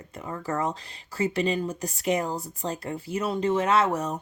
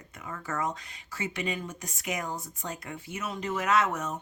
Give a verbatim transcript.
our girl creeping in with the scales. It's like, if you don't do it, I will.